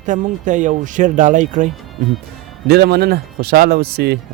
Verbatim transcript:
تمونږ ته یو شعر ډالۍ کړئ. ډېره مننه، خوشحاله اوسئ.